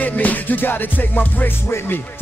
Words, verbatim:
hit me. You gotta take my bricks with me.